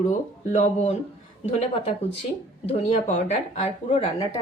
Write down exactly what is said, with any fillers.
গুঁড়ো, লবণ, ধনেপাতা কুচি, ধনিয়া পাউডার আর পুরো রান্নাটা